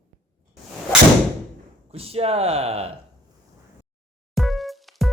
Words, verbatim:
굿샷.